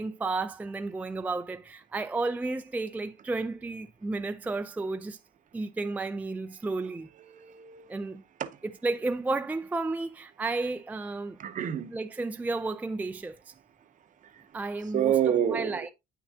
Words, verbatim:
fast and then going about it. I always take like twenty minutes or so just eating my meal slowly. And it's like important for me. I um like since we are working day shifts, I most of my So life.